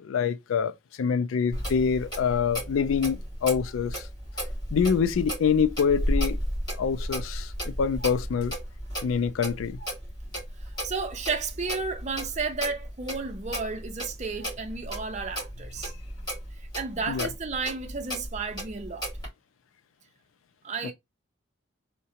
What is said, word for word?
like uh, cemeteries, their uh, living houses. Do you visit any poetry houses, in personal, in any country? So Shakespeare once said that whole world is a stage and we all are actors. And that Yeah. is the line which has inspired me a lot. I